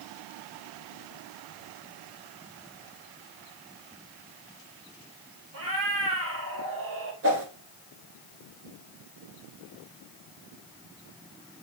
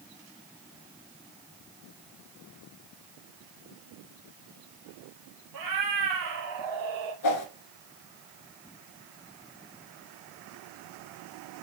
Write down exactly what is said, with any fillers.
(no speech)